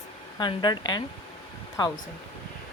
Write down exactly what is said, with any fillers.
hundred and thousand.